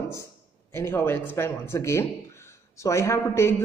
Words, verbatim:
anyhow I'll explain once again. So I have to take